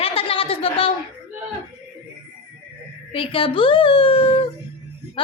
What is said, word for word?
Ratag na nga tos babaw. Peekaboo!